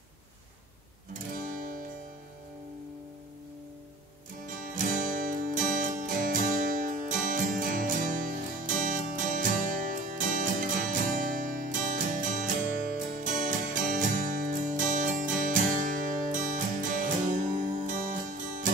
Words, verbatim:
(no speech)